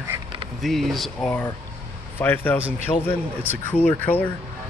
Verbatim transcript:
These are five thousand Kelvin. It's a cooler color.